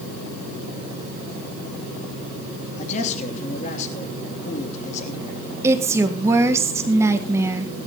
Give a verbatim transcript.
A gesture from the rascal who has entered. It's your worst nightmare.